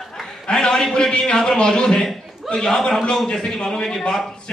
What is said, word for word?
And हमारी पूरी team यहाँ पर मौजूद है। तो यहाँ पर हम लोग जैसे कि मालूम है कि बात